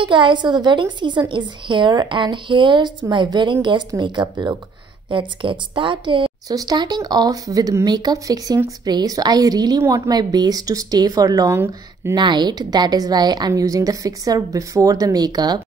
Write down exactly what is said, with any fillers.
Hey guys, so the wedding season is here and here's my wedding guest makeup look. Let's get started. So starting off with makeup fixing spray. So I really want my base to stay for long night. That is why I'm using the fixer before the makeup.